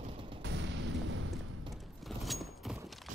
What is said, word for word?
(no speech)